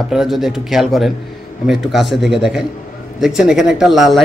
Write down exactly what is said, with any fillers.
আপনারা যদি একটু খেয়াল করেন, আমি একটু কাছে দিকে দেখাই, দেখছেন এখানে একটা লাল লাইন